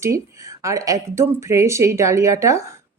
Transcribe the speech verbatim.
আর একদম ফ্রেশ এই ডালিয়াটা।